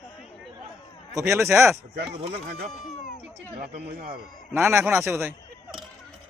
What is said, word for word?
Coffee আলু শেষ? না না এখন আছে বোধহয়।